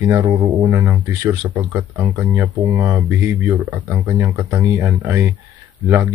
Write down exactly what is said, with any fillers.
kinaroroonan ng teacher sapagkat ang kanya pong uh, behavior at ang kanyang katangian ay lagi